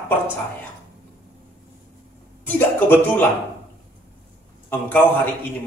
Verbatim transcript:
percaya. Tidak kebetulan engkau hari ini